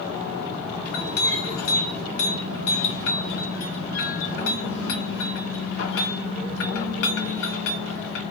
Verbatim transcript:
(no speech)